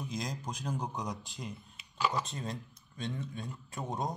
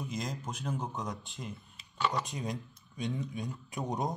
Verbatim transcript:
여기에 보시는 것과 같이 똑같이 왼, 왼, 왼쪽으로